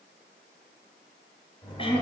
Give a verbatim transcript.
(no speech)